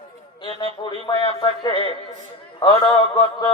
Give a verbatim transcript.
এনে বুড়ি মায়া থাকে হড় গত